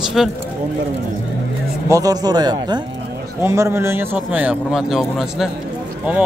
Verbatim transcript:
Sıfır o'n bir million. Bozor so'rayapti. o'n bir millionga sotmayapti, hurmatli obunachilar.